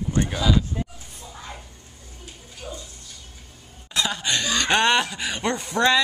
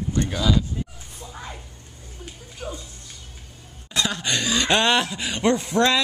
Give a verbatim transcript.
Oh my god. Ah, we're friends.